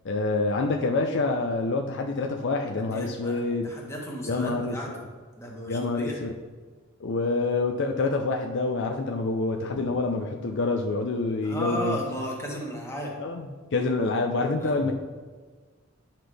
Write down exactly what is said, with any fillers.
آه عندك يا باشا اللي هو تحدي ثلاثة في واحد، يا نهار اسود. تحديات يا والمسابقات نهار اسود. بتاعته، ده يا مش نهار اسود. طبيعي. وثلاثة في واحد ده، وعارف انت لما هو التحدي اللي هو لما بيحط الجرس ويقعدوا يجاوبوا اه، ايه. ما هو كذا من الالعاب. اه كذا الالعاب، وعارف انت